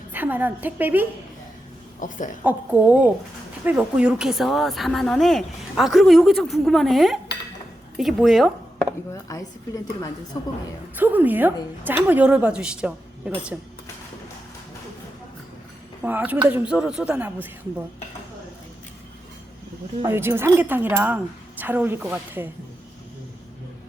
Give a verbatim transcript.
사만 원 택배비? 없어요. 없고 택배비 없고 이렇게 해서 사만 원에 아 그리고 요게 좀 궁금하네. 이게 뭐예요? 이거요? 아이스 플랜트로 만든 소금이에요. 소금이에요? 네. 자 한번 열어봐 주시죠. 이것 좀. 와 저기다 좀 쏟아, 쏟아놔 보세요 한번. 이거를... 아 이거 지금 삼계탕이랑 잘 어울릴 것 같아.